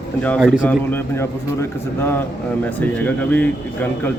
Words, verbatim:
ਪੰਜਾਬ ਸਰਕਾਰ ਵੱਲੋਂ ਪੰਜਾਬ ਪੁਲਿਸ ਵੱਲੋਂ ਇੱਕ ਸਿੱਧਾ ਮੈਸੇਜ ਹੈਗਾ ਕਿ ਵੀ ਗਨ ਕਲਚਰ